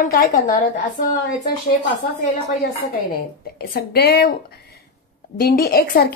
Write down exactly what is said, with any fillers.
आपण काय करणार असं याचा शेप असाच यायला पाहिजे असं काही नाही, सगळे दिंडी एकसारखी